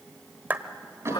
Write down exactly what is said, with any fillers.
(no speech)